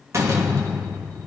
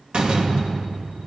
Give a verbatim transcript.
(no speech)